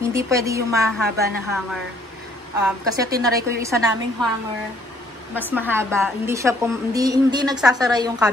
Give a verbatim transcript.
Hindi pwede yung mahaba na hanger. Um, kasi tinaray ko yung isa naming hanger, mas mahaba. Hindi siya pum hindi hindi nagsasara yung cabinet.